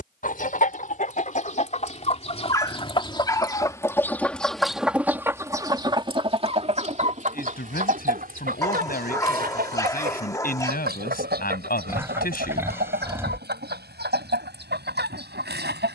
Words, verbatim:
Is derivative from ordinary physical causation in nervous and other tissue.